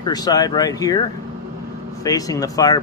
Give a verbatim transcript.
Her side right here, facing the fire